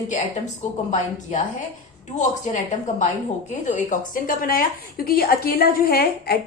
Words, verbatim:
के एटम्स को कंबाइन किया है, टू ऑक्सीजन एटम कंबाइन होके तो एक ऑक्सीजन का बनाया, क्योंकि ये अकेला जो है